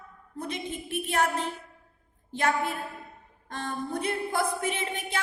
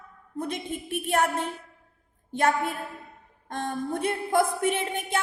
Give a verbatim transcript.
मुझे ठीक ठीक याद नहीं, या फिर आ, मुझे फर्स्ट पीरियड में क्या